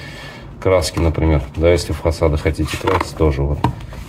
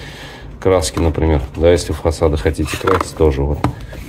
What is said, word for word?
краски, например. Да, если фасады хотите красить, тоже вот